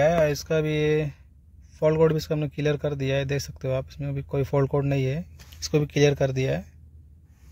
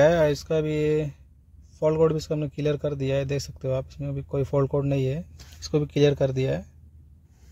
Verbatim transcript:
है। इसका भी फॉल्ट कोड भी इसका हमने क्लियर कर दिया है, देख सकते हो आप। इसमें भी कोई फॉल्ट कोड नहीं है, इसको भी क्लियर कर दिया है।